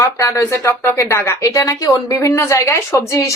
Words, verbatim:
প্রাণ রয়েছে টকটকে ডাগা। এটা নাকি বিভিন্ন জায়গায় সবজি